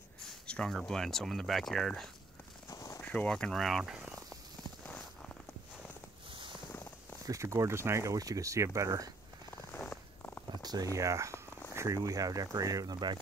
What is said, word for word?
stronger blend. So I'm in the backyard, still walking around. Just a gorgeous night. I wish you could see it better. That's a uh, tree we have decorated in the backyard.